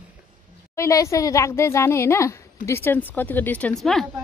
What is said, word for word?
पहिला यसरी राख्दै जाने हैन डिस्टेन्स कतिको डिस्टेन्समा